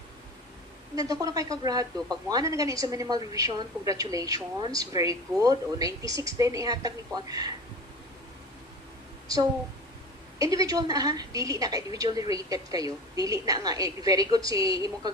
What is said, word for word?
Nandun ko na kay kagrado. Pag mo na ganit sa minimal revision, congratulations, very good. O, ninety-six din, ihatag ni po. So, individual na ha, dili na ka individually rated kayo. Dili na nga, eh, very good si imong